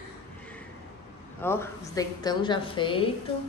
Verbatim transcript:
Ó, os deitão já feito.